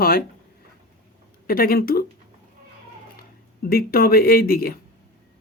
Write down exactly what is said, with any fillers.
হয়, এটা কিন্তু দিকটা হবে এই দিকে।